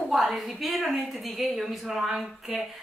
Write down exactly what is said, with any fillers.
Uguale il ripieno, niente di che, io mi sono anche